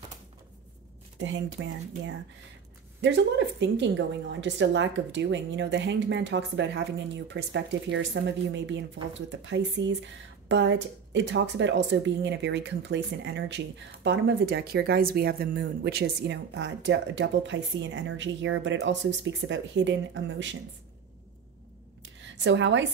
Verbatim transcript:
The Hanged Man, yeah. There's a lot of thinking going on, just a lack of doing. You know, the Hanged Man talks about having a new perspective here. Some of you may be involved with the Pisces, but it talks about also being in a very complacent energy. Bottom of the deck here, guys, we have the Moon, which is, you know, uh, double Piscean energy here, but it also speaks about hidden emotions. So how I